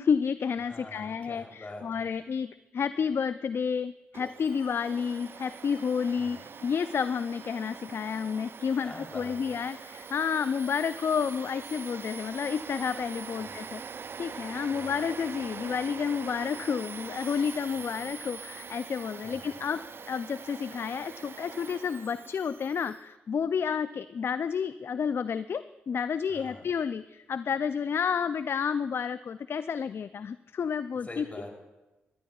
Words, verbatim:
ये कहना सिखाया है और एक happy birthday, happy Diwali, happy Holi ये सब हमने कहना सिखाया उन्हें कि क्या मतलब कोई बात भी है! आए हाँ, मुबारक हो मु ऐसे बोलते थे मतलब इस तरह पहले बोलते थे। ठीक है, हाँ, मुबारक हो जी, दिवाली का मुबारक हो, दिवा होली का मुबारक हो, ऐसे बोलते हैं। लेकिन अब अब जब से सिखाया है, छोटे-छोटे सब बच्चे होते हैं ना, वो भी आके दादाजी अगल-बगल के, "दादाजी हैप्पी होली।" अब दादाजी बोले, "हाँ, हाँ बेटा, हाँ मुबारक हो।" तो कैसा लगेगा? तो मैं बोलती सही थी बात।